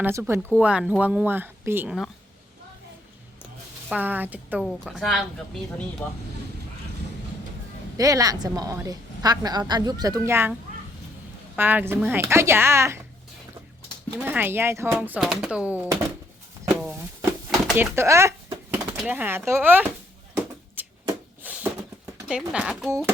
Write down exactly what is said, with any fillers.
อันนั้นสุพรรณกวนหัวงัวปิ่งเนาะปลาจะโตก่อนสร้างกับนี่เท่านี้บ่เด้ล่างสมอเด้พักเนาะเอายุบใส่ตุ้งยางปลาจะมือหายเอ้าอย่าจะมือหายย่ายทองสองโตสองเจ็ดตัวเออเรือหาตัวเออเต็มหนากู